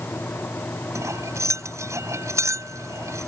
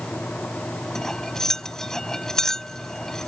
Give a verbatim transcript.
(no speech)